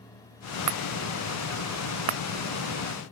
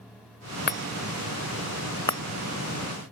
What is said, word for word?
(no speech)